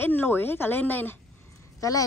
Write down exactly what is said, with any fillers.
nổi hết cả lên đây này. Cái này